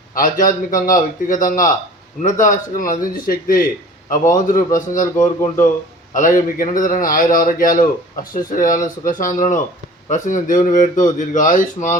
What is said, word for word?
ఆధ్యాత్మికంగా, వ్యక్తిగతంగా ఉన్నత శక్తులను అందించే శక్తి ఆ భగవంతుడు ప్రశంసలు కోరుకుంటూ, అలాగే మీకు ఎన్నటి తరగని ఆయుర ఆరోగ్యాలు, అష్టైశ్వర్యాలు, సుఖశాంతులను ప్రసన్న దేవుని వేడుతూ దీర్ఘ ఆయుష్మాన్